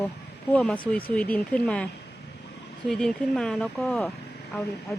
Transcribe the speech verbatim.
พั่วมาซุยซุยดินขึ้นมาซุยดินขึ้นมาแล้วก็เอาเอา